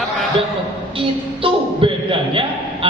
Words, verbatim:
Apa? Dan itu bedanya